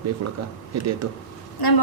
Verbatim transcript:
Dave ka. Ito ito.